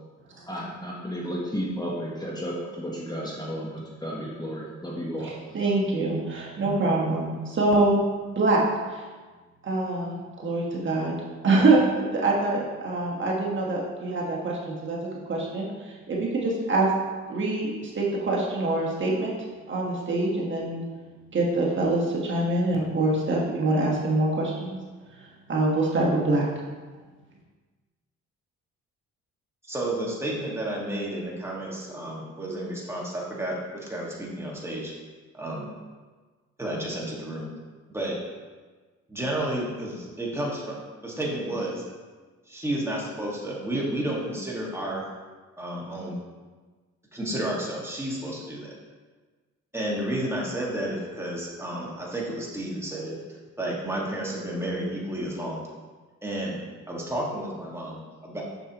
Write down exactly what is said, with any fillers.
I've not been able to keep up and catch up to what you guys got on, but to God be the glory. Love you all. Thank you. No problem. So, black. Uh, glory to God. I thought um, I didn't know that you had that question, so that's a good question. If you could just ask, restate the question or statement on the stage, and then get the fellas to chime in, and or Steph, if you want to ask him more questions. Uh, we'll start with Black. So the statement that I made in the comments um, was in response to, I forgot which guy was speaking on stage, um, because I just entered the room. But generally, because it comes from, the statement was, she is not supposed to, we we don't consider our um, own, consider ourselves. She's supposed to do that. And the reason I said that is because um, I think it was Steve who said it. Like, my parents have been married equally as long. And I was talking with my mom about